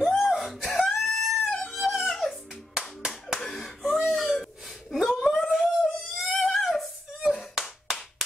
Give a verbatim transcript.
Yes! Oui! No matter!